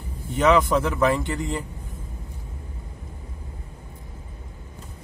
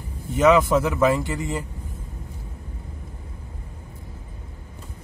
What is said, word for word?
या further buying के लिए